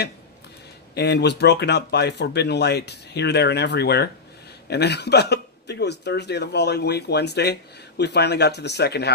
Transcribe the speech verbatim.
and was broken up by Forbidden Light here, there, and everywhere. And then about, I think it was Thursday of the following week, Wednesday, we finally got to the second half.